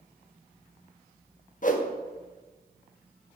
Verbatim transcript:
(no speech)